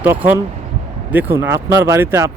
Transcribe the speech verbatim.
তখন দেখুন আপনার বাড়িতে